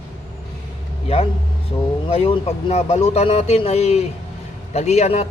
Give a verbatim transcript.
Yan. So ngayon pag nabalutan natin ay talian natin.